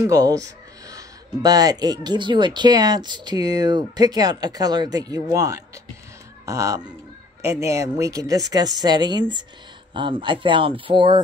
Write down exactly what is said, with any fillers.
singles, but it gives you a chance to pick out a color that you want. Um, and then we can discuss settings. Um, I found four